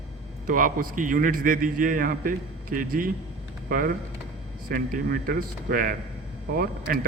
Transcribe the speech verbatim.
तो आप उसकी यूनिट्स दे दीजिए यहाँ पे केजी पर सेंटीमीटर स्क्वायर और एंटर